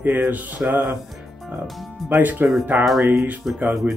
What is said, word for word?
is uh, uh, basically retirees, because we